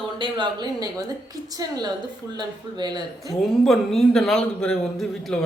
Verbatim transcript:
One day vlogல இன்னைக்கு வந்து கிச்சன்ல வந்து ஃபுல் அண்ட் ஃபுல் வேலை இருக்கு. ரொம்ப நீண்ட நாளுக்கு பிறகு வந்து வீட்ல